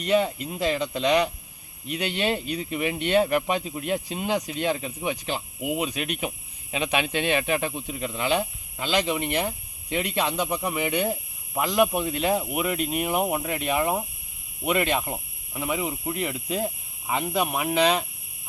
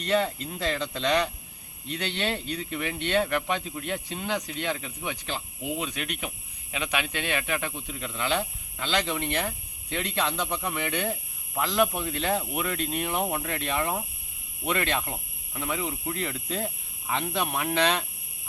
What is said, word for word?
இந்த இடத்துல இதையே இதுக்கு வேண்டிய வெப்பாத்திக்குடியாக சின்ன செடியாக இருக்கிறதுக்கு வச்சுக்கலாம் ஒவ்வொரு செடிக்கும். ஏன்னா தனித்தனியாக எட்ட எட்ட குத்து இருக்கிறதுனால நல்லா கவனிங்க. செடிக்கு அந்த பக்கம் மேடு பள்ள பகுதியில் ஒரு அடி நீளம் ஒன்றரை அடி ஆழம் ஒரு அடி அகலம் அந்த மாதிரி ஒரு குழி எடுத்து அந்த மண்ணை